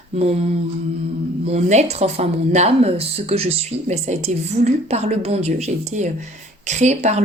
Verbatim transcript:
mon, mon être, enfin mon âme, ce que je suis, mais ça a été voulu par le bon Dieu. J'ai été créée par